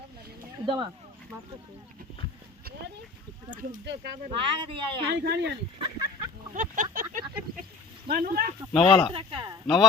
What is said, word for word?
ఇద్దామా నవ్వాలా నవ్వాలా